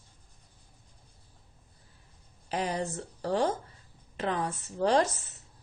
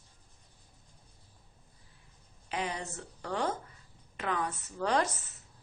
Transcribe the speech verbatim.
as a transverse